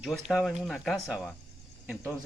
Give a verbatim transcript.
Yo estaba en una casa, va. Entonces